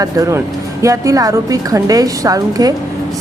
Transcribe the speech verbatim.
धरून यातील आरोपी खंडेश साळुंखे